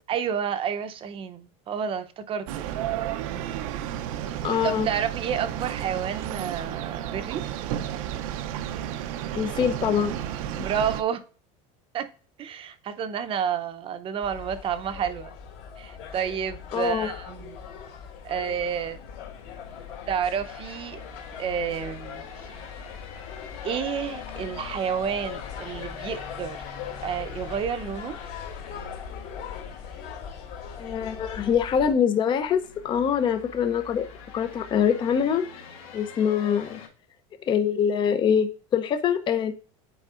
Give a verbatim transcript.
ايوه ايوه الشاهين هو ده افتكرته. طب اه. تعرفي ايه اكبر حيوان آه، بري؟ الفيل طبعا. برافو. حاسه ان احنا عندنا معلومات عامه حلوه. طيب اه. آم، آه، تعرفي آم، ايه الحيوان اللي بيقدر آه، يغير لونه؟ آه، هي حاجة من الزواحف، اه انا فاكرة ان انا قرأت قرأت قريت عنها. اسمها ال ايه سلحفة، آه